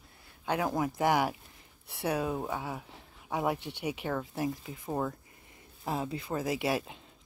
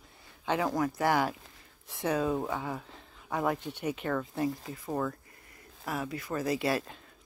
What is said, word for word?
I don't want that. So uh, I like to take care of things before uh, before they get